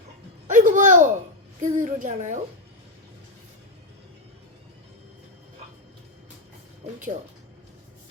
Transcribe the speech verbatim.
어 이거 뭐요? 계속 이러지 않아요? 멈춰.